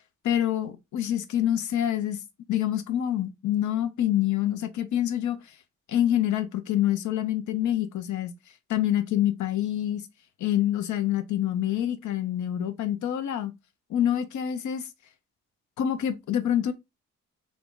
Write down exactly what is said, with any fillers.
Pero, uy, es que no sé, a veces, digamos como una opinión, o sea, ¿qué pienso yo en general? Porque no es solamente en México, o sea, es también aquí en mi país, en, o sea, en Latinoamérica, en Europa, en todo lado. Uno ve que a veces como que de pronto